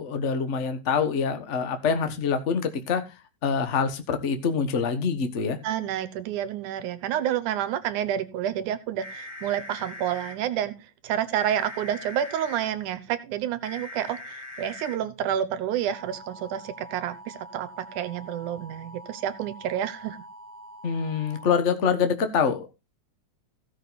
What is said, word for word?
Udah lumayan tahu ya, eee, apa yang harus dilakuin ketika, eee, hal seperti itu muncul lagi gitu ya? Ah, nah itu dia, benar ya, karena udah lumayan lama kan ya dari kuliah, jadi aku udah mulai paham polanya dan cara-cara yang aku udah coba itu lumayan ngefek, jadi makanya aku kayak, "Oh, kayaknya sih belum terlalu perlu ya harus konsultasi ke terapis atau apa, kayaknya belum." Nah gitu sih aku mikir ya. Mmm, keluarga-keluarga dekat tahu?